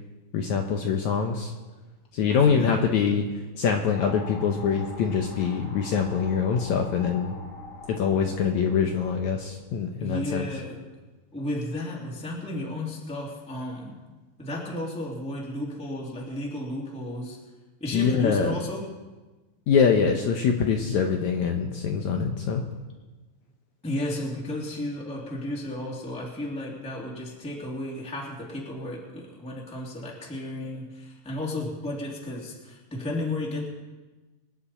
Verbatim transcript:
resamples your songs. So you don't even have to be sampling other people's, where you can just be resampling your own stuff, and then it's always going to be original, I guess, in, in that yeah, sense. With that, with sampling your own stuff, um, that could also avoid loopholes, like legal loopholes. Is she a yeah. producer also? Yeah, yeah. So she produces everything and sings on it. So. Yeah, so because she's a producer also, I feel like that would just take away half of the paperwork when it comes to like clearing and also budgets, because depending where you get